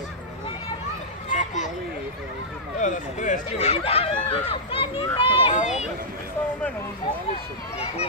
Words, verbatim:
Más o menos.